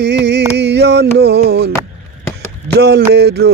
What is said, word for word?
অনল জলের